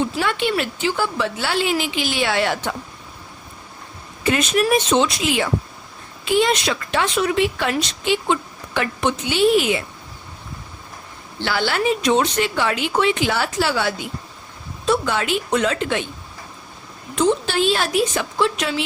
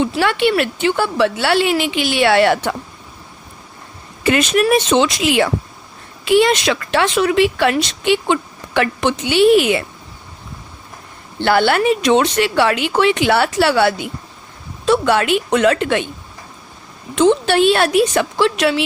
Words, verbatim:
पूतना की मृत्यु का बदला लेने के लिए आया था। कृष्ण ने सोच लिया कि यह शक्टासुर भी कंस की कठपुतली ही है। लाला ने जोर से गाड़ी को एक लात लगा दी तो गाड़ी उलट गई। दूध दही आदि सब कुछ जमीन